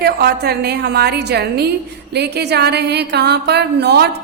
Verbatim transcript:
author ने हमारी journey लेके जा रहे हैं कहाँ पर, नॉर्थ